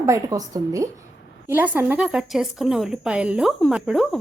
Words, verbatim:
బయటకు వస్తుంది. ఇలా సన్నగా కట్ చేసుకున్న ఉల్లిపాయల్లో ఇప్పుడు